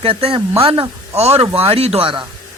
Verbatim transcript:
कहते हैं मन और वाणी द्वारा